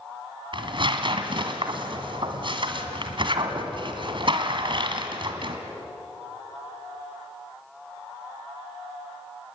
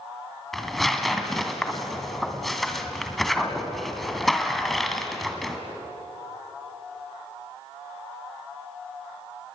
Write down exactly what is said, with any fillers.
(no speech)